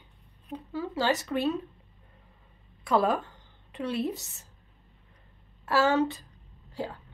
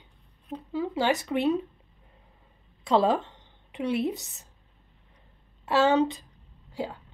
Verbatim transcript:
Mm-hmm. Nice green color to leaves. And here,